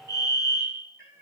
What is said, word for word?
(no speech)